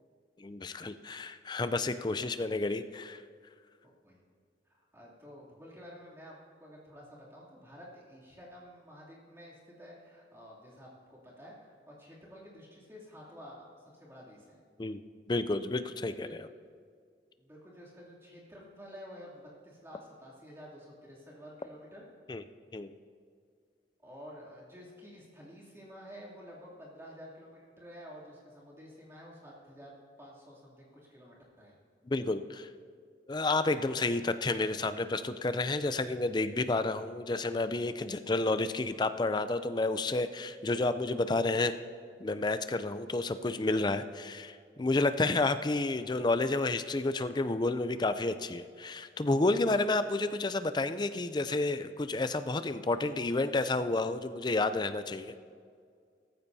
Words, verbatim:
हुँ, बिल्कुल। हाँ, बस एक कोशिश मैंने करी। वही। अ, तो भूगोल के बारे में मैं आपको अगर थोड़ा सा बताऊं तो भारत एशिया महाद्वीप में स्थित है, अ, जैसा आपको पता है, और क्षेत्रफल की दृष्टि से सातवां सबसे बड़ा देश है। हुँ, बिल्कुल, बिल्कुल सही कह रहे हैं आप। बिल्कुल, जो इसका जो क्षेत्रफल है वो है बत्तीस लाख सतासी हजार दो सौ तिरसठ वर्ग किलोमीटर। हुँ, हुँ, और अ, जो इसकी स्थलीय सीमा है वो लगभग पंद्रह हजार किलोमीटर है, और जो इसकी समुद्री सीमा है वो सात हजार पाँच सौ समथिंग कुछ किलोमीटर है। बिल्कुल। अ, आप एकदम सही तथ्य मेरे सामने प्रस्तुत कर रहे हैं, जैसा कि मैं देख भी पा रहा हूँ। जैसे मैं अभी एक जनरल नॉलेज की किताब पढ़ रहा था, तो मैं उससे जो-जो आप मुझे बता रहे हैं, मैं मैच कर रहा हूँ, तो सब कुछ मिल रहा है। मुझे लगता है आपकी जो नॉलेज है वो हिस्ट्री को छोड़ के भूगोल में भी काफ़ी अच्छी है। तो भूगोल के बारे में आप मुझे कुछ ऐसा बताएँगे कि जैसे कुछ ऐसा बहुत इम्पोर्टेंट इवेंट ऐसा हुआ हो जो मुझे याद रहना चाहिए?